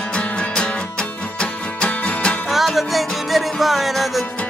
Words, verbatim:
All the things you did in mine,